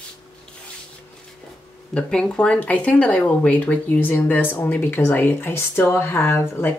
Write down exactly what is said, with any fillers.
the pink one. I think that I will wait with using this only because I, I still have, like